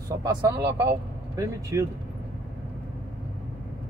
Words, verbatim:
Só passar no local permitido.